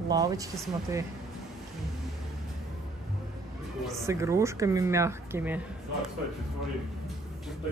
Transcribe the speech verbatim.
Лавочки, смотри. С игрушками мягкими. Да, кстати, смотри.